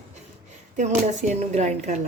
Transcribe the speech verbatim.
ਤੇ ਹੁਣ ਅਸੀਂ ਇਹਨੂੰ ਗ੍ਰਾਈਂਡ ਕਰ ਲਾਂਗੇ।